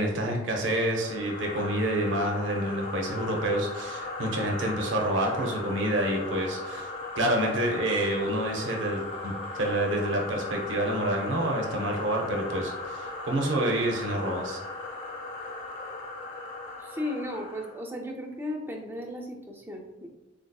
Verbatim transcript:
Estas escasez y de comida y demás en los países europeos, mucha gente empezó a robar por su comida y pues claramente eh, uno dice de- de la- desde la perspectiva de la moral, no, está mal robar, pero pues, ¿cómo sobrevives si no robas? Sí, no, pues, o sea, yo creo que depende de la situación.